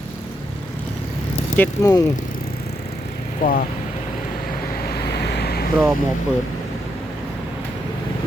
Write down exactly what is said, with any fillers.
เจ็ดโมงกว่ารอหมอเปิด